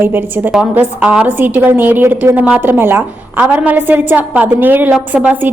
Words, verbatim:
കൈവരിച്ചത്. കോൺഗ്രസ് ആറ് സീറ്റുകൾ നേടിയെടുത്തു എന്ന് മാത്രമല്ല അവർ മത്സരിച്ച പതിനേഴ് ലോക്സഭാ സീറ്റ്